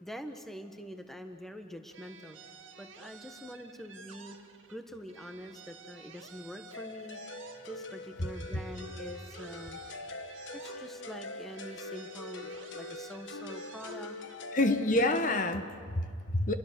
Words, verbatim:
Them saying to me that I'm very judgmental, but I just wanted to be brutally honest that uh, it doesn't work for me. This particular brand is um, it's just like any simple like a so-so product. Yeah.